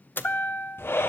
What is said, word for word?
(no speech)